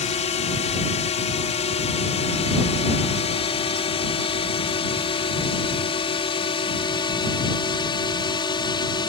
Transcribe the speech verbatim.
(no speech)